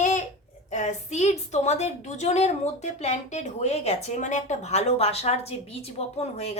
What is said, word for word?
seeds তোমাদের দুজনের মধ্যে প্ল্যান্টেড হয়ে গেছে, মানে একটা ভালোবাসার যে বীজ বপন হয়ে